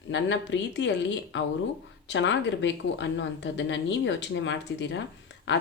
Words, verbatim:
ನನ್ನ ಪ್ರೀತಿಯಲ್ಲಿ ಅವರು ಚೆನ್ನಾಗಿರಬೇಕು ಅನ್ನೋ ಅಂಥದ್ದನ್ನು ನೀವು ಯೋಚನೆ ಮಾಡ್ತಿದ್ದೀರಾ.